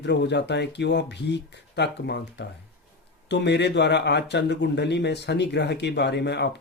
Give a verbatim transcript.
हो जाता है कि वह भीख तक मांगता है। तो मेरे द्वारा आज चंद्र कुंडली में शनि ग्रह के बारे में आप